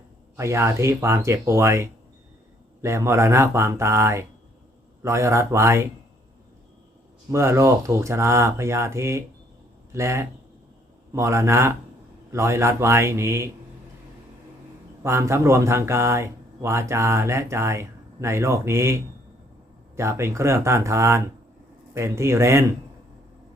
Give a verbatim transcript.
พยาธิความเจ็บป่วยและมรณะความตายร้อยรัดไว้เมื่อโรคถูกชราพยาธิและมรณะร้อยรัดไว้นี้ความสำรวมทางกายวาจาและใจในโลกนี้จะเป็นเครื่องต้านทานเป็นที่เร้น